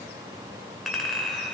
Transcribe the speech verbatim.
(no speech)